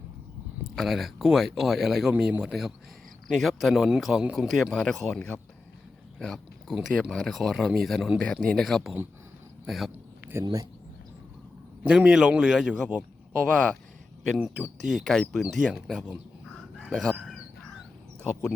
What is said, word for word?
อะไรนะกล้วยอ้อยอะไรก็มีหมดนะครับนี่ครับถนนของกรุงเทพมหานครครับนะครับกรุงเทพมหานครเรามีถนนแบบนี้นะครับผมนะครับเห็นไหมยังมีหลงเหลืออยู่ครับผมเพราะว่าเป็นจุดที่ไกลปืนเที่ยงนะครับผมนะครับขอบคุณ